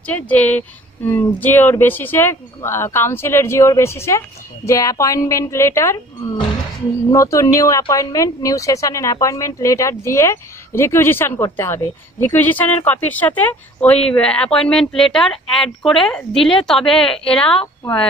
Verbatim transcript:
যে জিওর বেসিসে কাউন্সিলের জিওর বেসিসে যে অ্যাপয়েন্টমেন্ট লেটার নতুন new appointment new session and appointment letter দিয়ে রিকুইজিশন করতে হবে। রিকুইজিশনের কপির সাথে ওই অ্যাপয়েন্টমেন্ট লেটার অ্যাড করে দিলে তবে এরা